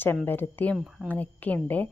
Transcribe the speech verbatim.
ചെമ്പരത്തിയും അങ്ങനെയൊക്കെ ഉണ്ട്.